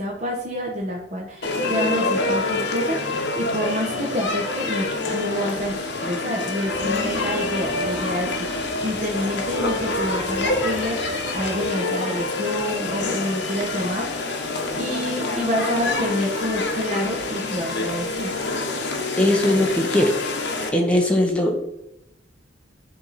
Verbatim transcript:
vacía de la cual ya no se puede expresar, y por más que te afecte no lo vas a expresar. Y es una idea, la idea es que independientemente de lo que no tengas, hay que pensar la lección o permitir a tomar y, y vas a tener como claro y te vas a decir. Eso es lo que quiero, en eso es lo